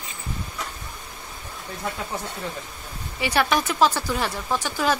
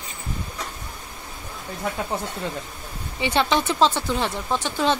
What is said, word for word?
এই ছাড়টা পঁচাত্তর হাজার। এই ছাড়টা হচ্ছে পঁচাত্তর হাজার। পঁচাত্তর হাজার